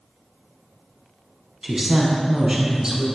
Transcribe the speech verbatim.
She sat motionless with